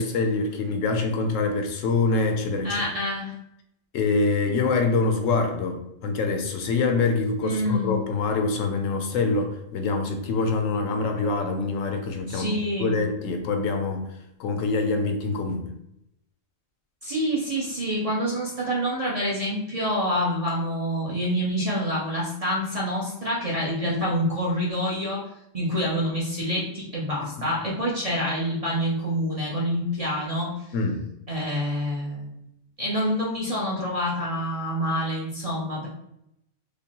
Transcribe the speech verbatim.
sedi perché mi piace incontrare persone, eccetera, eccetera. Ah, ah. E io magari do uno sguardo anche adesso. Se gli alberghi costano Mm, troppo, magari possiamo prendere un ostello, vediamo se tipo hanno una camera privata, quindi magari ecco, ci mettiamo due sì. letti e poi abbiamo comunque gli, gli ambienti in comune. Sì, sì, sì, quando sono stata a Londra, per esempio, avevamo, io e i miei amici avevamo la stanza nostra, che era in realtà un corridoio in cui avevano messo i letti e basta, e poi c'era il bagno in comune con l'impiano, Mm. eh, e non, non mi sono trovata male, insomma.